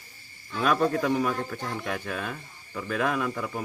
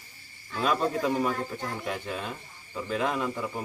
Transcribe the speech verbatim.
Mengapa kita memakai pecahan kaca? Perbedaan antara